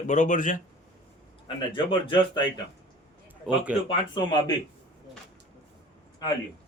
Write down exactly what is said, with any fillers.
બરોબર છે અને જબરજસ્ત આઈટમ. ઓકે પાંચસો માં બે આ લ્યો.